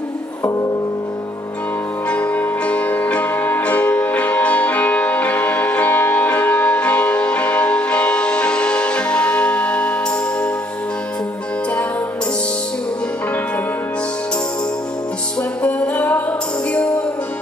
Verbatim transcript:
Swept